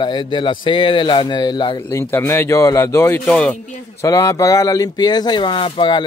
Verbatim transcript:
De la sede, la, la, la internet yo las doy y todo. Solo van a pagar la limpieza y van a pagar